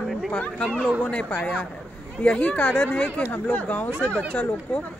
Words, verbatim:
हम लोगों ने पाया है। यही कारण है कि हम लोग गांव से बच्चा लोग को